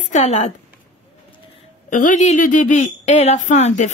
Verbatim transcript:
escalade. Relier le début et la fin des